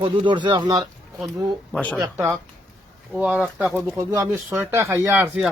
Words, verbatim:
কদু ধরছে আপনার কদু একটা ও আর একটা কদু কদু আমি ছয়টা খাইয়া আসছি।